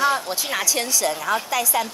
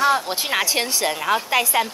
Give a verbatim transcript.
然后我去拿牵绳，然后带扇